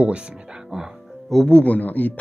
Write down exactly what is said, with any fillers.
보고 있습니다. 어, 이 부분은 이